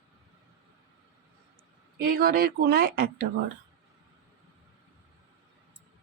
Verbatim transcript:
এই ঘরের কোনায় একটা ঘর।